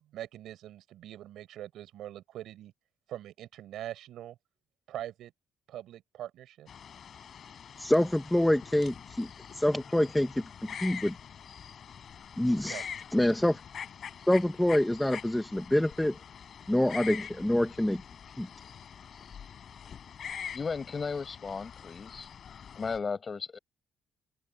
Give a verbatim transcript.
mechanisms to be able to make sure that there's more liquidity from an international, private, public partnership? Self-employed can't keep, self-employed can't keep, compete with man. Self self-employed is not a position to benefit, nor are they, nor can they compete. U N, can I respond, please? Am I allowed to respond?